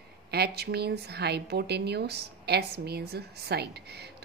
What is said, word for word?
H means hypotenuse, S means side.